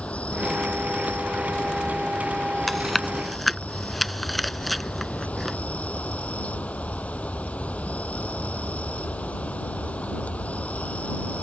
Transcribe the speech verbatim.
(no speech)